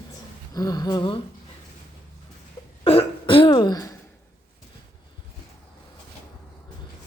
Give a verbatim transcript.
Ага.